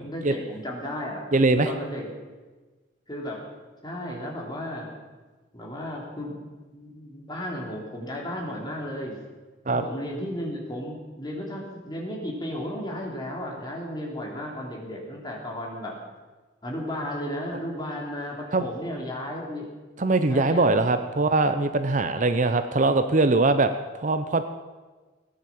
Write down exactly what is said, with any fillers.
ตอนเด็กผมจำได้อะเยเลไหมตอนเด็กคือแบบใช่แล้วแบบว่าแบบว่าคือบ้านอะผมผมย้ายบ้านบ่อยมากเลยคือผมเรีครับยนที่หนึ่งผมเรียนไม่ทันเรียนไม่กี่ปีผมก็ต้องย้ายอีกแล้วอ่ะย้ายโรงเรียนบ่อยมากตอนเด็กๆตั้งแต่ตอนแบบอนุบาลเลยนะอนุบาลมาประถถ้ามเนี่ยย้ายเรียนทำไมถึงย้ายย้ายบ่อยแล้วครับเพราะว่ามีปัญหาอะไรอย่างเงี้ยครับทะเลาะกับเพื่อนหรือว่าแบบพ่อพ่อ